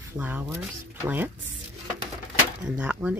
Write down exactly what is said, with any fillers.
flowers, plants, and that one